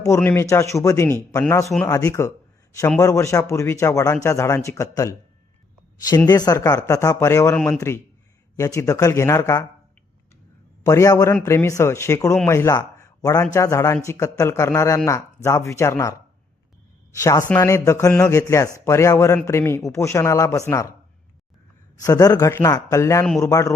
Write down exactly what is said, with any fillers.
पौर्णिमेच्या शुभदिनी पन्नासहून अधिक शंभर वर्षापूर्वीच्या वडांच्या झाडांची कत्तल. शिंदे सरकार तथा पर्यावरण मंत्री याची दखल घेणार का? पर्यावरण प्रेमीसह शेकडो महिला वडांच्या झाडांची कत्तल करणाऱ्यांना जाब विचारणार. शासनाने दखल न घेतल्यास पर्यावरण प्रेमी उपोषणाला बसणार. सदर घटना कल्याण मुरबाड